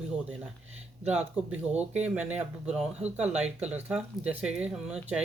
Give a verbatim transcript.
भिगो देना है। रात को भिगो के मैंने अब ब्राउन हल्का लाइट कलर था, जैसे हम चाय